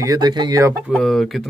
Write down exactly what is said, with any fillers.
ये देखेंगे आप कितना